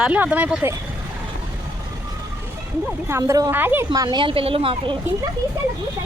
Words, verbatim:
దారిలో అర్థమైపోతాయి అందరూ మా అన్నయ్య పిల్లలు మా పిల్లలు